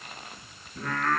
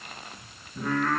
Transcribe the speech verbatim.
Mm.